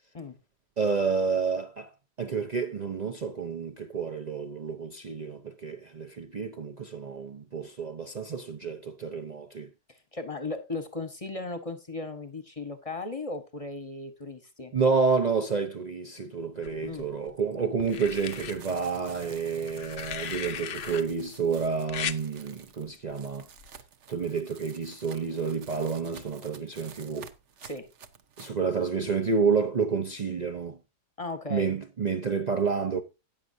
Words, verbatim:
Mm. Eh, anche perché non, non so con che cuore lo, lo, lo consiglino, perché le Filippine comunque sono un posto abbastanza soggetto a terremoti. Cioè, ma lo, lo sconsigliano, lo consigliano, mi dici, i locali oppure i turisti? No, no, sai, turisti, tour Mm. operator o, co- o comunque gente che va e ad esempio se tu hai visto ora, mm, come si chiama? Tu mi hai detto che hai visto l'isola di Palawan su una trasmissione T V. Sì. Su quella trasmissione T V lo, lo consigliano, Ah, ok. Men- mentre parlando